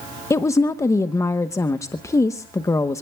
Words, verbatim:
It was not that he admired so much the piece the girl was